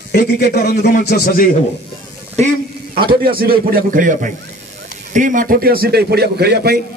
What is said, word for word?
ए cricket रंग मंच सजई हबो टीम आठटी आसीबे ए पडिया को खेलिया पई टीम आठटी आसीबे ए पडिया को खेलिया पई।